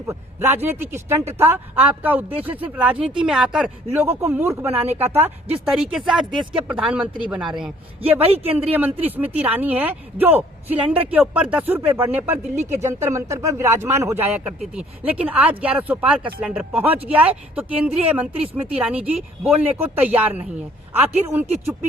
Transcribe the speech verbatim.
राजनीतिक स्टंट था। आपका उद्देश्य सिर्फ राजनीति में आकर लोगों को मूर्ख बनाने का था, जिस तरीके से आज देश के प्रधानमंत्री बना रहे हैं। ये वही केंद्रीय मंत्री स्मृति ईरानी है जो सिलेंडर के ऊपर दस रुपए बढ़ने पर दिल्ली के जंतर मंतर पर विराजमान हो जाया करती थी, लेकिन आज ग्यारह सौ पार का सिलेंडर पहुंच गया है तो केंद्रीय मंत्री स्मृति ईरानी जी बोलने को तैयार नहीं है। आखिर उनकी चुप्पी